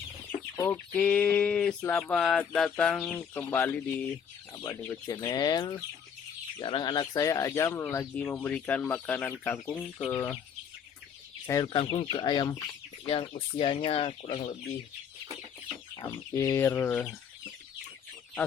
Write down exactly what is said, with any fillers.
Oke, selamat datang kembali di Abah Dengko Channel. Sekarang anak saya Ajam lagi memberikan makanan kangkung ke sayur kangkung ke ayam yang usianya kurang lebih hampir